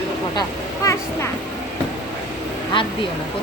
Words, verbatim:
কটা? পাঁচটা। হাত দিও না।